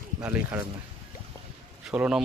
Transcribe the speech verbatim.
ভালোই, খারাপ না। ষোলো নম্বর